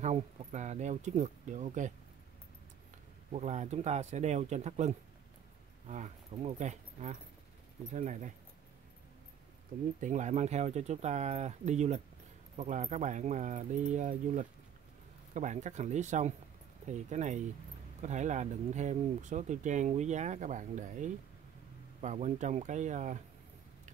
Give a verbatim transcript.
hông hoặc là đeo trước ngực đều ok, hoặc là chúng ta sẽ đeo trên thắt lưng à, cũng ok à, như thế này đây cũng tiện lợi mang theo cho chúng ta đi du lịch, hoặc là các bạn mà đi uh, du lịch các bạn cất hành lý xong thì cái này có thể là đựng thêm một số tư trang quý giá các bạn để vào bên trong cái uh,